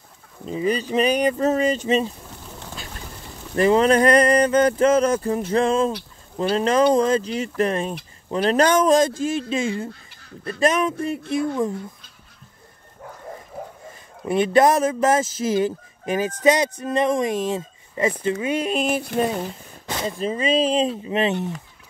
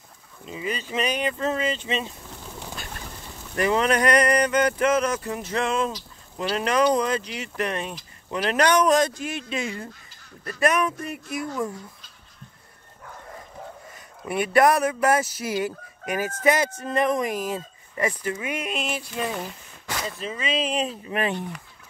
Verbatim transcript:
The rich man from Richmond, they wanna have a total control. Wanna know what you think, wanna know what you do, but they don't think you will. When you dollar buy shit, and it's taxing no end, that's the rich man, that's the rich man.